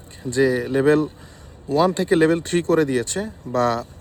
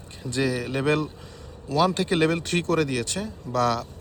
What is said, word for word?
যে level one থেকে level three করে দিয়েছে বা